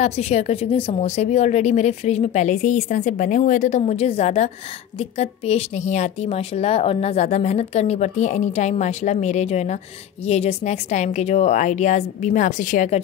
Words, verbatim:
आपसे शेयर कर चुकी हूँ समोसे भी ऑलरेडी मेरे फ्रिज में पहले से ही इस तरह से बने हुए थे, तो मुझे ज़्यादा दिक्कत पेश नहीं आती माशाल्लाह, और ना ज़्यादा मेहनत करनी पड़ती है। एनी टाइम माशाल्लाह मेरे जो है ना ये जो स्नैक्स टाइम के जो आइडियाज़ भी मैं आपसे शेयर कर